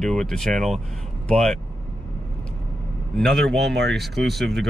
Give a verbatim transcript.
do with the channel. But another Walmart exclusive to go